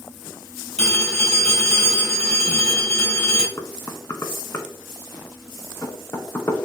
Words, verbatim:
(no speech)